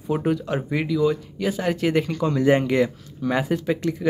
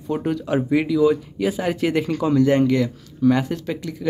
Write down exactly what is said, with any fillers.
Photos और videos ये सारी चीज़ें देखने को मिल जाएंगे। मैसेज पे क्लिक